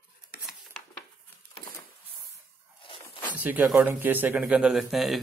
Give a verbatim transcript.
इसी के according case second के अंदर देखते हैं,